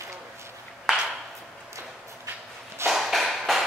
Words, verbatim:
(no speech)